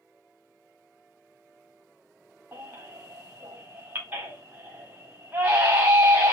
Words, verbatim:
(no speech)